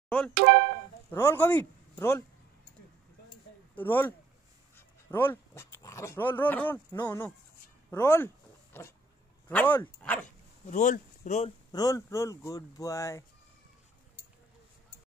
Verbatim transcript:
Role role Covid role role role role role role no no role role role role role role good boy.